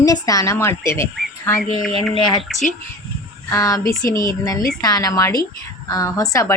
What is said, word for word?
ಎಣ್ಣೆ ಸ್ನಾನ ಮಾಡ್ತೇವೆ. ಹಾಗೆ ಎಣ್ಣೆ ಹಚ್ಚಿ ಬಿಸಿ ನೀರಿನಲ್ಲಿ ಸ್ನಾನ ಮಾಡಿ ಹೊಸ